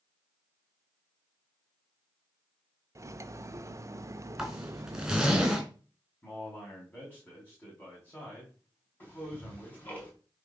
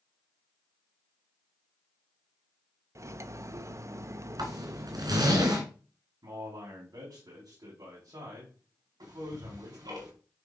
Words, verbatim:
Small iron bedstead stood by its side, the clothes on which were